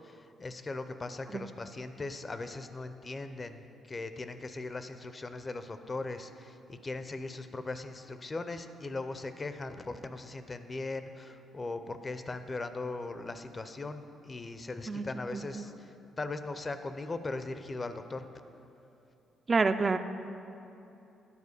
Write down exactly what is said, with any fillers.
es que lo que pasa es que los pacientes a veces no entienden que tienen que seguir las instrucciones de los doctores y quieren seguir sus propias instrucciones y luego se quejan porque no se sienten bien o porque está empeorando la situación y se desquitan a veces, tal vez no sea conmigo, pero es dirigido al doctor. Claro, claro.